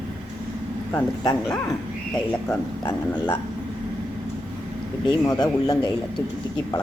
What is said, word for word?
உட்காந்துக்கிட்டாங்களா, கையில் உட்காந்துக்கிட்டாங்க. நல்லா இப்படி மொதல் உள்ளங்கையில் தூக்கி தூக்கி பழக்கம்.